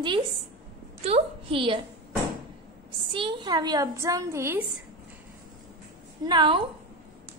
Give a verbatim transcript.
this to here. See, have you observed this? Now